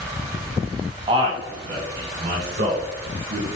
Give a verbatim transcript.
I, that is myself, do